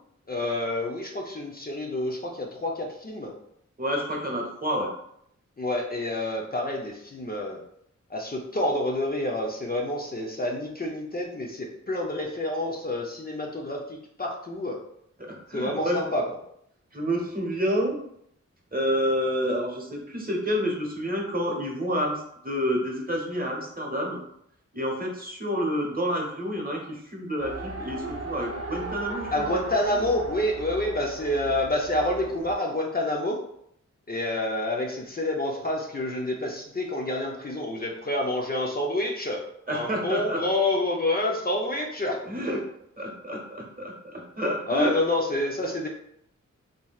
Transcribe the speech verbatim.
Euh, oui, je crois que c'est une série de. Je crois qu'il y a trois quatre films. Ouais, je crois qu'il y en a trois, Ouais, et euh, pareil, des films euh, à se tordre de rire. C'est vraiment, c'est, ça a ni queue ni tête, mais c'est plein de références euh, cinématographiques partout. C'est ouais. vraiment Ouais, sympa, quoi. je me souviens, euh, alors je sais plus c'est lequel, mais je me souviens quand ils vont à Ams- de- des États-Unis à Amsterdam, et en fait, sur le, dans l'avion, il y en a un qui fume de la pipe et il se retrouve à Guantanamo, je À crois. Guantanamo, oui, oui, oui, bah c'est euh, bah c'est Harold et Kumar à Guantanamo. Et euh, avec cette célèbre phrase que je n'ai pas citée quand le gardien de prison, vous êtes prêt à manger un sandwich? Un bon grand grand sandwich? Ah non, non, c'est ça, c'est des